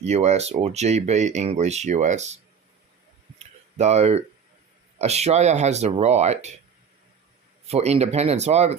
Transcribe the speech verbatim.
U S or G B English U S, though Australia has the right for independence. I